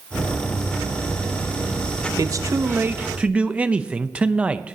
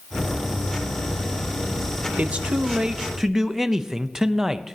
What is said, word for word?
It's too late to do anything tonight.